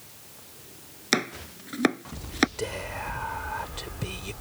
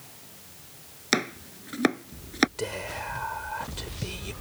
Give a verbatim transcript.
Dare to be